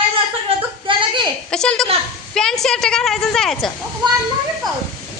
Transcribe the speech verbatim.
सगळं दुखत्या लगे कशाला तू पॅन्ट शर्ट घालायचं जायचं.